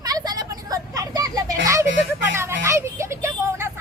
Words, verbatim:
மனசால பண்ணி ஒரு கடிச்சாட்ல போய் கை விட்டு போனாங்க கை விக்க விக்க போனா